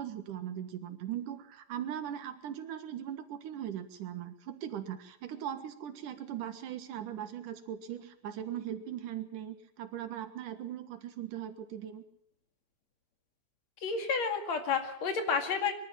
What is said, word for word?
সহজ হতো আমাদের জীবনটা, কিন্তু আমরা মানে আপনার জন্য আসলে জীবনটা কঠিন হয়ে যাচ্ছে আমার, সত্যি কথা। একে তো অফিস করছি, একে তো বাসায় এসে আবার বাসার কাজ করছি, বাসায় কোনো হেল্পিং হ্যান্ড নেই, তারপর আবার আপনার এতগুলো কথা শুনতে হয় প্রতিদিন। কিসের এমন কথা? ওই যে পাশের বাড়ি